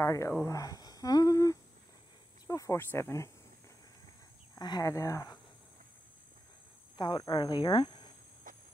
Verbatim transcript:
Mm, it's before seven. I had a thought earlier